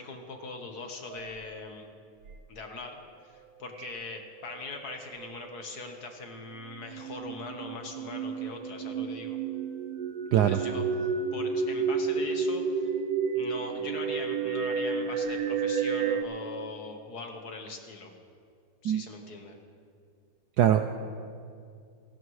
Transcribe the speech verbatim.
un poco dudoso de, de hablar, porque para mí no me parece que ninguna profesión te hace mejor humano o más humano que otras, ¿sabes lo que digo? Claro. Entonces yo, por, en base de eso, no, yo no haría, no lo haría en base de profesión o, o algo por el estilo, si se me entiende. Claro.